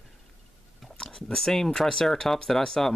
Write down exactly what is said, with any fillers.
The same Triceratops that I saw at